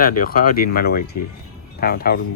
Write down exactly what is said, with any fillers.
เดี๋ยวค่อยเอาดินมาโรยอีกทีเท่าเท่า